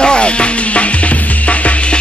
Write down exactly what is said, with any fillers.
hard.